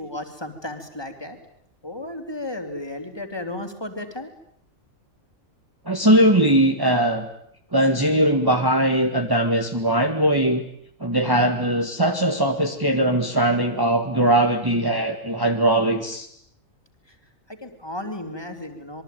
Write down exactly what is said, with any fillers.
watch sometimes like that? Or the really that advanced for that time? Absolutely, uh, the engineering behind a dam is mind-blowing. They had uh, such a sophisticated understanding of gravity and hydraulics. I can only imagine, you know.